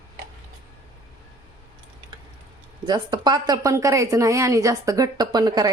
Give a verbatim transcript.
जास्त पातळ पण करायचं नाही आणि जास्त घट्ट पण करायचं